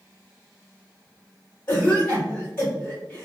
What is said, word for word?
(no speech)